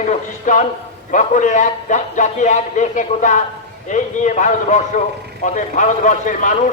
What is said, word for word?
খ্রিস্টান সকলে এক জাতি এক দেশ একতা এই নিয়ে ভারতবর্ষ, অতএব ভারতবর্ষের মানুষ